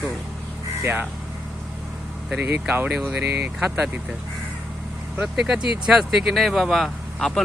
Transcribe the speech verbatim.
त्या तर हे कावडे वगैरे खातात इथं. प्रत्येकाची इच्छा असते की नाही बाबा आपण